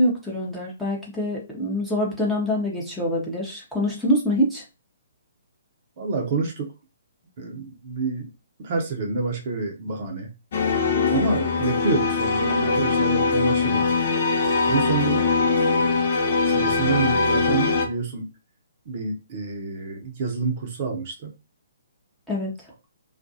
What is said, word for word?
Yoktur Önder. Belki de ımm, zor bir dönemden de geçiyor olabilir. Konuştunuz mu hiç? Vallahi konuştuk. Eee, bir her seferinde başka bir bahane ama yapıyor. Son zamanlarda bir şeyler yapmaya başladı. En sonunda senesinden beri zaten biliyorsun bir, eee, yazılım kursu almıştı. Evet.